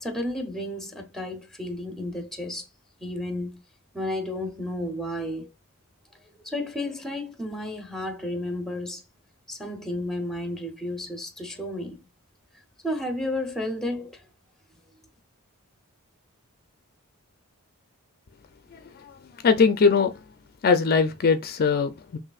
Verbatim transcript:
suddenly brings a tight feeling in the chest, even when I don't know why. So it feels like my heart remembers something my mind refuses to show me. So have you ever felt that? I think, you know, as life gets uh,